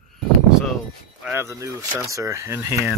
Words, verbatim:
So I have the new sensor in hand.